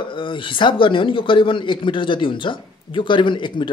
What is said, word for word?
हिसाब गर्ने हो नि यो करिबन एक मिटर जति हुन्छ, यो करिबन एक मिटर